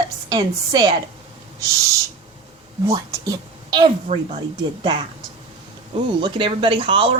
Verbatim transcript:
and said, "Shh, what if everybody did that?" Ooh, look at everybody hollering.